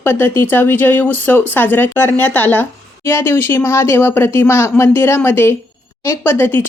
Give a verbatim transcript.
पद्धतीचा विजय उत्सव साजरा करण्यात आला। या दिवशी महादेवाप्रती महा मंदिरामध्ये अनेक पद्धतीचे